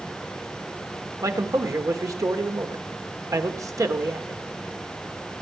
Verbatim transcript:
My composure was restored in a moment. I looked steadily at him.